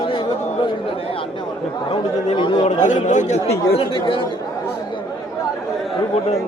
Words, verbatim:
போட்டு